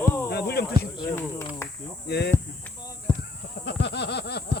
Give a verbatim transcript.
물 좀 드시고. 예.